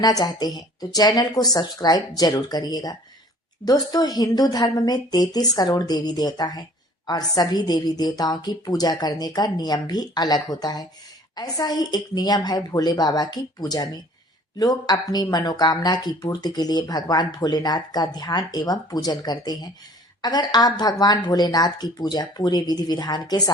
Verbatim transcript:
ना चाहते हैं तो चैनल को सब्सक्राइब जरूर करिएगा। दोस्तों, हिंदू धर्म में तैंतीस करोड़ देवी देवता हैं और सभी देवी देवताओं की पूजा करने का नियम भी अलग होता है। ऐसा ही एक नियम है भोले बाबा की पूजा में। लोग अपनी मनोकामना की पूर्ति के लिए भगवान भोलेनाथ का ध्यान एवं पूजन करते हैं। अगर आप भगवान भोलेनाथ की पूजा पूरे विधि विधान के साथ